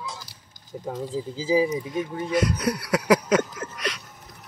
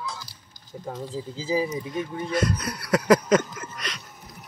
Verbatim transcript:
সেটা আমি যেদিকে যাই সেদিকে ঘুরে যাই।